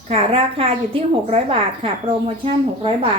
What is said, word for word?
ค่ะราคาอยู่ที่หกร้อยบาทค่ะโปรโมชั่นหกร้อยบาท